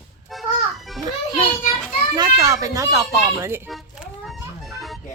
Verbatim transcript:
หน้าจอเป็นหน้าจอปลอมแล้วนี่